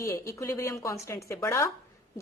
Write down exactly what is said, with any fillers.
equilibrium constant से बड़ा